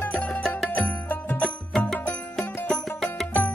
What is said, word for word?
(no speech)